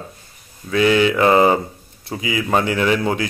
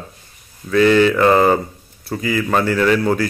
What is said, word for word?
वे चूँकि माननीय नरेंद्र मोदी